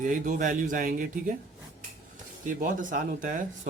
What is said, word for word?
यही दो वैल्यूज आएंगे, ठीक है। तो ये बहुत आसान होता है।